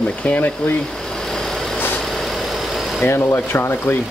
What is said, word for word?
mechanically and electronically.